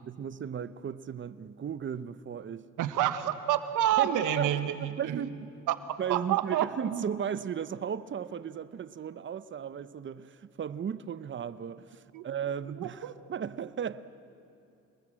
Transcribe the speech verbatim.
Ich musste mal kurz jemanden googeln, bevor ich... nee, nee, nee. Weil ich nicht mehr ganz so weiß, wie das Haupthaar von dieser Person aussah, aber ich so eine Vermutung habe. Ähm...